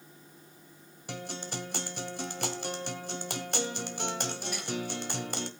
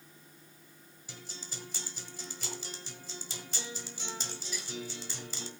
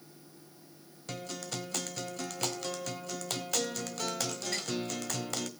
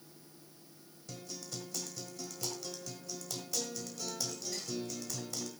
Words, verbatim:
(no speech)